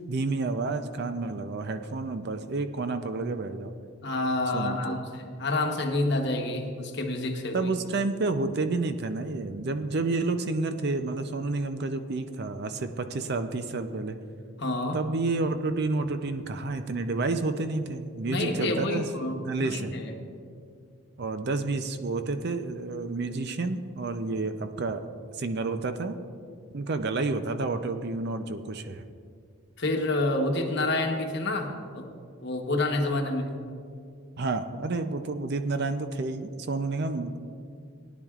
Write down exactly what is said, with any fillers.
धीमी आवाज, कान में लगाओ हेडफोन और बस एक कोना पकड़ के बैठ जाओ, हाँ सुनते आराम से, रहो। आराम से नींद आ जाएगी उसके म्यूजिक से तब भी। उस टाइम पे होते भी नहीं था ना ये, जब जब ये लोग सिंगर थे, मतलब सोनू निगम का जो पीक था आज से पच्चीस साल तीस साल पहले, तब हाँ ये ऑटो ट्यून ऑटो ट्यून कहाँ, इतने डिवाइस होते नहीं थे, नहीं म्यूजिक थे चलता वही था गले वही से। थे। और दस बीस वो होते थे म्यूजिशियन, और ये आपका सिंगर होता था, उनका गला ही होता था ऑटो ट्यून और जो कुछ है। फिर अ, उदित नारायण भी थे ना, वो पुराने जमाने में। हाँ, अरे वो तो उदित नारायण तो थे ही, सोनू निगम